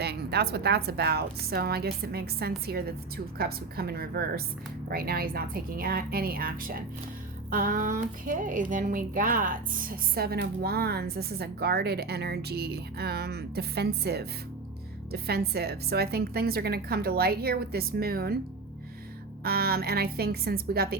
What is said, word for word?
thing. That's what that's about. So I guess it makes sense here that the Two of Cups would come in reverse. Right now he's not taking any action. Okay, then we got Seven of Wands. This is a guarded energy, um, defensive, defensive. So I think things are going to come to light here with this moon. Um, and I think since we got the